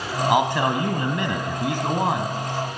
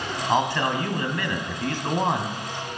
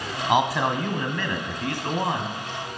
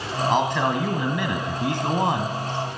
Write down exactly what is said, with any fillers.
I'll tell you in a minute if he's the one.